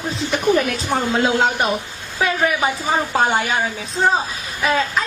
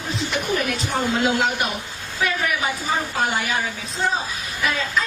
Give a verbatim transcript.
စီတစ်ခုလည်းနေကျမတို့မလုံလောက်တော့ပဲပဲပါကျမတို့ပါလာရတယ်မယ်ဆိုတော့အဲ